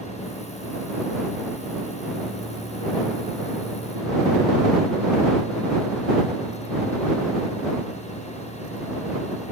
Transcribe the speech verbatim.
(no speech)